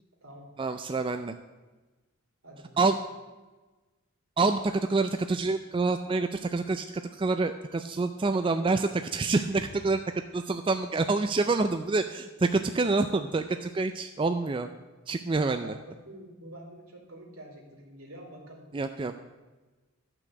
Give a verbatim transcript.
Tamam, sıra bende. Hadi. Al al bu takatokuları takatocuların kalatmaya götür. Takatokuları takatokuları takatutamadım derse takatocuların takatokuları takatutamadım. Gel al, hiç yapamadım. Bir de takatuka ne oğlum? Takatuka hiç olmuyor. Çıkmıyor bende. Bu, bu bana çok komik gelecektir gibi geliyor ama bakalım. Yap yap.